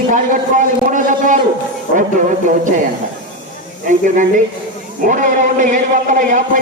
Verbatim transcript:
సాయి కట్టుకోవాలి మూడో జత వారు. ఓకే ఓకే వచ్చాయంట. థ్యాంక్ యూ అండి. మూడవ రౌండ్ ఏడు వందల యాభై